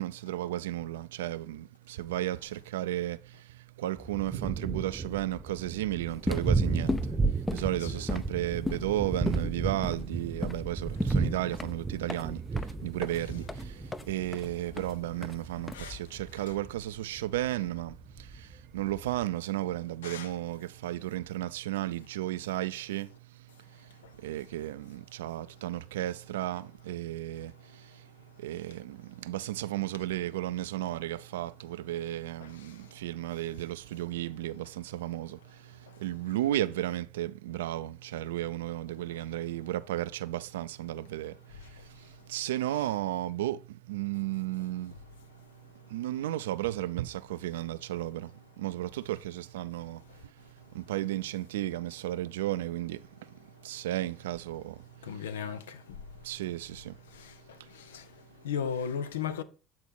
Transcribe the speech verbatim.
non si trova quasi nulla, cioè se vai a cercare qualcuno che fa un tributo a Chopin o cose simili non trovi quasi niente. Di solito sono sempre Beethoven, Vivaldi, vabbè poi soprattutto in Italia fanno tutti italiani, quindi pure Verdi. E però vabbè a me non mi fanno impazzire. Ho cercato qualcosa su Chopin ma non lo fanno, se no vorrei andare a vedere mo che fa i tour internazionali Joe Hisaishi, eh, che ha tutta un'orchestra e, e abbastanza famoso per le colonne sonore che ha fatto, pure per um, film de- dello studio Ghibli, abbastanza famoso. E lui è veramente bravo, cioè lui è uno di quelli che andrei pure a pagarci abbastanza andarlo a vedere. Se no, boh, mm, non, non lo so, però sarebbe un sacco figo andarci all'opera, ma soprattutto perché ci stanno un paio di incentivi che ha messo la regione, quindi se in caso... Conviene anche. Sì, sì, sì. Io l'ultima cosa...